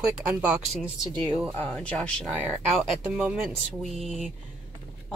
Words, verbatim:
quick unboxings to do. Uh, Josh and I are out at the moment. We